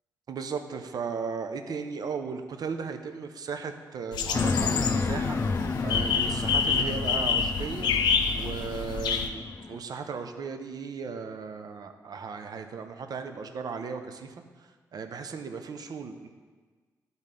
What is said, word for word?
بالظبط. فايه تاني؟ اه والقتال ده هيتم في ساحة آه، معركة او في ساحة آه، من الساحات اللي هي بقى عشبية. و... والساحات العشبية دي ايه، آه، ه- هتبقى محاطة يعني بأشجار عالية وكثيفة، آه، بحيث ان يبقى فيه وصول